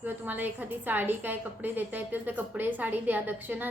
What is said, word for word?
किंवा तुम्हाला एखादी साडी काय कपडे देता येतील तर कपडे साडी द्या, दक्षिणा